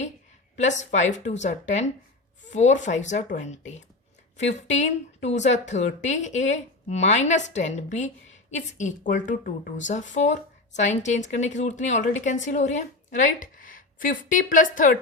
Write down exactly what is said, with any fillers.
plus five twos are ten, four fives are twenty. fifteen twos are thirty A minus ten B is equal to two twos are four. Sign change करने की जरूरत नहीं, already cancel हो रही है, right. Fifty plus thirty